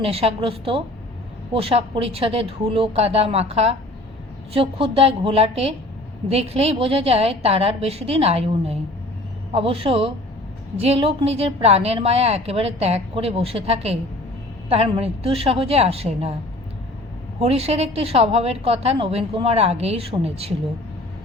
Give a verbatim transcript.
নেশাগ্রস্ত, পোশাক পরিচ্ছদে ধুলো কাদা মাখা, চক্ষুদ্দায় ঘোলাটে, দেখলেই বোঝা যায় তার আর বেশি দিন আয়ু নেই। অবশ্য যে লোক নিজের প্রাণের মায়া একেবারে ত্যাগ করে বসে থাকে তার মৃত্যু সহজে আসে না। হরিশের একটি স্বভাবের কথা নবীন কুমার আগেই শুনেছিল।